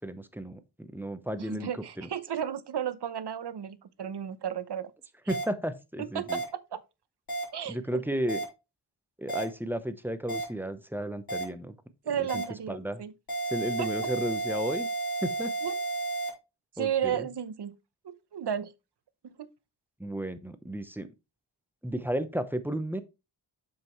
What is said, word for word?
Esperemos que no, no falle el Espe helicóptero. esperemos que no nos pongan a volar un helicóptero ni un carro de carga, pues. Sí, sí, sí. Yo creo que eh, ahí sí la fecha de caducidad se adelantaría, ¿no? Como Se que en tu adelantaría, espalda sí. se- el número se reduce a hoy. Sí, Ok, mira, sí, sí. Dale. bueno, dice, dejar el café por un mes,